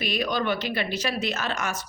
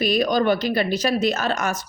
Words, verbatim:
pay or working condition they are asked